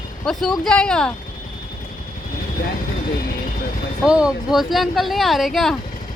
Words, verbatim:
वो सूख जाएगा। ओ भोसले अंकल नहीं आ रहे क्या?